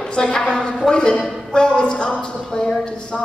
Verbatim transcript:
It's like having a poison. Well, it's up to the player to decide.